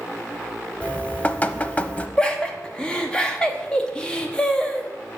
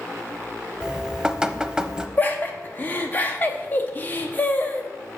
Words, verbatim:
(no speech)